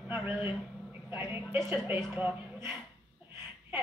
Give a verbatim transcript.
Not really exciting. It's just baseball.